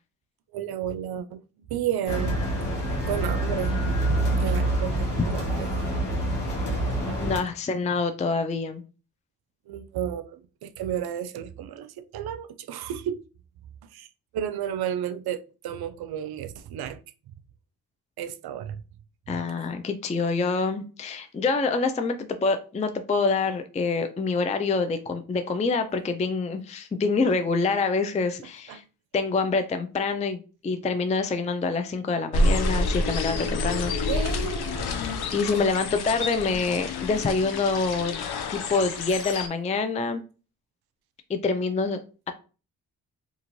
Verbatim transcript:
Hola, hola. Bien, con hambre. Qué ganas de comer todavía. No has cenado todavía. No, es que mi hora de cena es como a las siete de la noche. Pero normalmente tomo como un snack a esta hora. Ah, qué chido. Yo, yo honestamente te puedo- no te puedo dar eh, mi horario de, com- de comida porque es bien, bien irregular. A veces tengo hambre temprano y, y termino desayunando a las cinco de la mañana, si es que me levanto temprano. ¿Qué? Y si me levanto tarde, me desayuno tipo diez de la mañana y termino